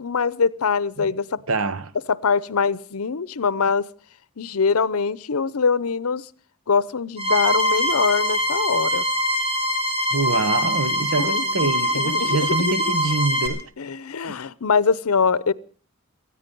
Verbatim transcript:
mais detalhes aí dessa, Tá. dessa parte mais íntima, mas geralmente os leoninos gostam de dar o melhor nessa hora. Uau, já gostei, já gostei, já tô me decidindo. Mas assim, ó,